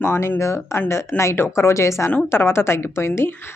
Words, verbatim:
Morning and night ఒక్కరోజు వేసాను, తర్వాత తగ్గిపోయింది.